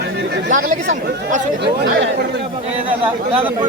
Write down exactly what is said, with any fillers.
लागलं की सांग